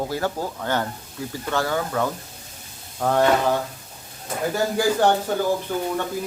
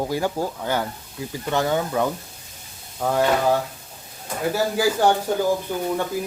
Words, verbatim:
Okay na po. Ayan. Pipinturahan na ng brown. Uh, and then guys, uh, sa loob, so napili